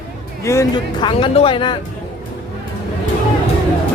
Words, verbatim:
ยืนหยุดขังกันด้วยนะ